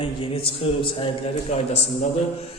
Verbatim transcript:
yeni çıxıb, sənədləri qaydasındadır.